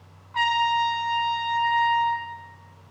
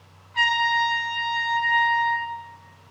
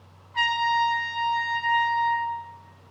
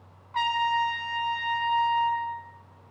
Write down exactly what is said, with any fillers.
(no speech)